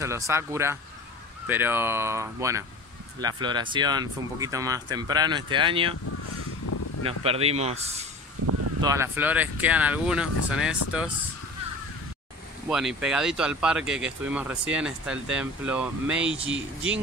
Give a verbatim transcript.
los sakura, pero bueno, la floración fue un poquito más temprano este año. Nos perdimos todas las flores, quedan algunos que son estos. Bueno, y pegadito al parque que estuvimos recién está el templo Meiji Jingu.